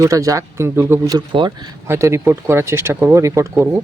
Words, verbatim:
ওটা যাক, কিন্তু দুর্গাপুজোর পর হয়তো রিপোর্ট করার চেষ্টা করব রিপোর্ট করব